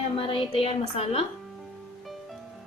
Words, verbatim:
हमारा ये तैयार मसाला।